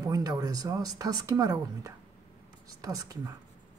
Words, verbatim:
보인다고 해서 스타 스키마라고 합니다. 스타 스키마.